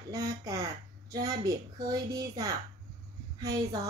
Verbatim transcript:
La Cà ra biển khơi đi dạo, hay gió